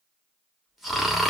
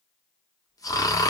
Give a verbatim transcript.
(no speech)